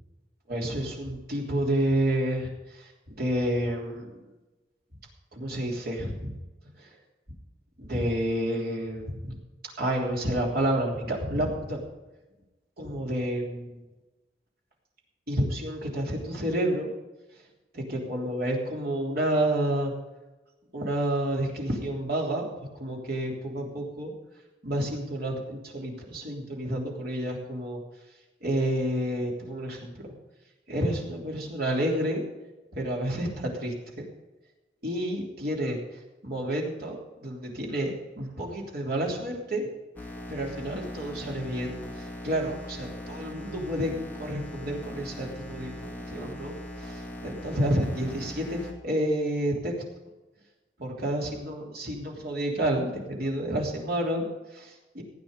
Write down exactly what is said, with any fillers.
Eso es un tipo de, de, ¿cómo se dice? De, ay, no me sale la palabra, me cago en la puta. Como de mm, ilusión que te hace tu cerebro de que cuando ves como una, una descripción vaga, pues como que poco a poco vas sintona- sintoniz- sintonizando con ella. Es como, eh, te pongo un ejemplo. Eres una persona alegre, pero a veces está triste. Y tiene momentos donde tiene un poquito de mala suerte, pero al final todo sale bien. Claro, o sea, no todo el mundo puede corresponder con ese tipo de información, ¿no? Entonces hacen diecisiete eh, textos por cada signo, signo zodiacal, dependiendo de la semana.